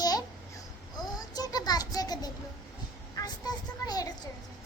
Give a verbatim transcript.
ও হচ্ছে একটা বাচ্চাকে দেখলো, আস্তে আস্তে করে হেঁটে চলে যাচ্ছে।